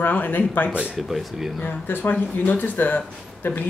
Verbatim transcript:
around and then he bites. Bite, he bites again. Yeah, that's why he, you notice the the bleeding.